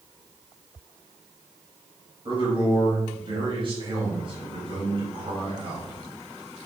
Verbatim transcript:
Furthermore, various ailments have begun to cry out.